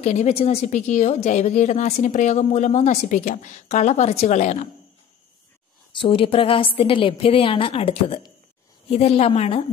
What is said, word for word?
കെണിവെച്ച് നശിപ്പിക്കുകയോ ജൈവ കീടനാശിനി പ്രയോഗം മൂലമോ നശിപ്പിക്കാം. കള പറിച്ചു കളയണം. സൂര്യപ്രകാശത്തിന്റെ ലഭ്യതയാണ് അടുത്തത്. ഇതെല്ലാമാണ്